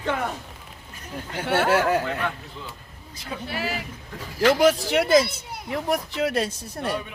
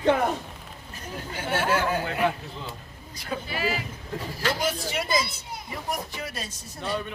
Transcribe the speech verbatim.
You both students. You both students, isn't it?